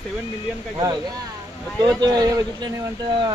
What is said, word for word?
सेवन million का गेला तो तो हे बघितलं नाही म्हणता